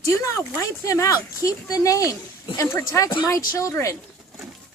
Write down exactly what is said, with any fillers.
Do not wipe them out. Keep the name and protect my children.